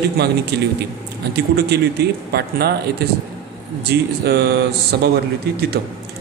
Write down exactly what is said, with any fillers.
मागणी केली होती आणि ती कुठं केली होती? पाटणा येथे जी सभा भरली होती तिथं.